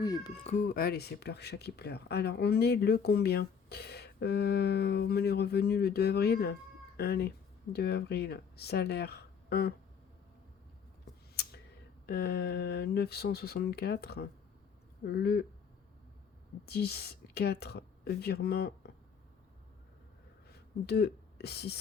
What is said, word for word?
Oui, beaucoup. Allez, c'est pleure chat qui pleure. Alors, on est le combien? euh, On est revenu le deux avril. Allez, deux avril. Salaire un. Euh, neuf cent soixante-quatre. Le dix quatre. Virement deux six